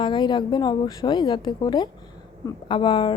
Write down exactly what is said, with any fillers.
লাগাই রাখবেন অবশ্যই, যাতে করে আবার